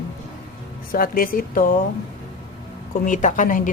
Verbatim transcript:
So at least ito, kumita ka na, hindi